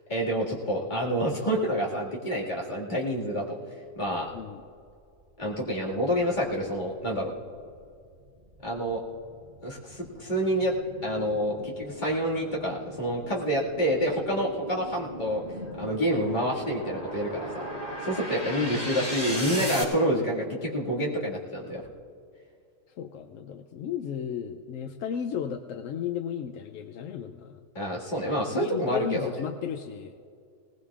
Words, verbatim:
えー、でもちょっと、あの、そういうのがさ、できないからさ、大人数だと。まうん。あ、あの特にあの、ボードゲームサークル、その、なんだろう。あの、す数人でやっ、あの、結局さん、よにんとか、その数でやって、で、他の、他の班と、あの、ゲームを回してみたいなことやるからさ。そうするとやっぱ人数数だし、みんなが揃う時間が結局ご限とかになっちゃうんだよ。そうか。なんか別に人数ね、ふたり以上だったら何人でもいいみたいなゲームじゃないもんな。ああ、そうね。まあ、そういうとこもあるけど決まっね。てるし、